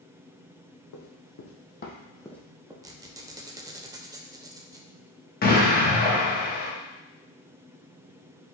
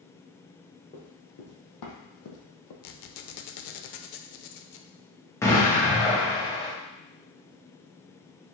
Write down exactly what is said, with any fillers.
(no speech)